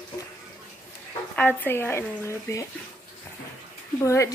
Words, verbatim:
I'd say out in a little bit. But